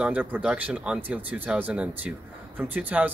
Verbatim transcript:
under production until two thousand two. From two thousand